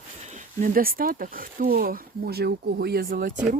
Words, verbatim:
недостаток. Хто, може, у кого є золоті